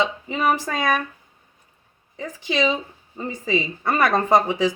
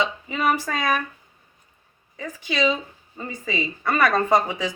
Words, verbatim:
You know what I'm saying? It's cute. Let me see. I'm not gonna fuck with this